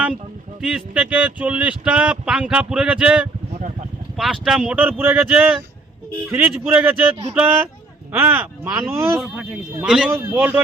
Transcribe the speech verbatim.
तीस থেকে চল্লিশটা পাংখা পুড়ে গেছে, পাঁচটা মোটর পুড়ে গেছে, ফ্রিজ পুড়ে গেছে দুটা। হ্যাঁ, মানুষ মানুষ বোল্ট